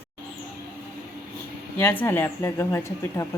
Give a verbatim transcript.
या झाल्या आपल्या गव्हाच्या पिठापासून